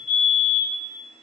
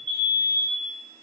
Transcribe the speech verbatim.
(no speech)